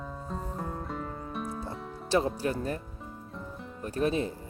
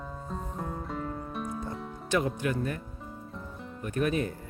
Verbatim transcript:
깜짝 엎드렸네. 어디가니?